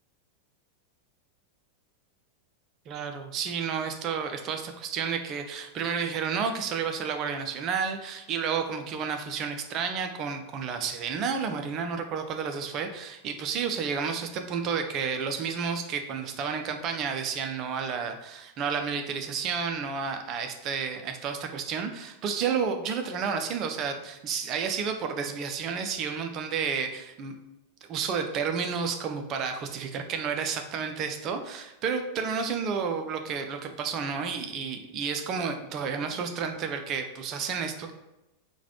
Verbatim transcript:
Claro, sí, no, esto es toda esta cuestión de que primero dijeron no, que solo iba a ser la Guardia Nacional, y luego como que hubo una fusión extraña con, con la Sedena o la Marina, no recuerdo cuál de las dos fue, y pues sí, o sea, llegamos a este punto de que los mismos que cuando estaban en campaña decían no a la, no a la militarización, no a, a este, a toda esta cuestión, pues ya lo, ya lo terminaron haciendo, o sea, haya sido por desviaciones y un montón de mm, uso de términos como para justificar que no era exactamente esto, pero terminó siendo lo que, lo que pasó, ¿no? Y, y, y es como todavía más frustrante ver que pues hacen esto